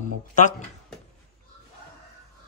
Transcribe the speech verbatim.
một tấc.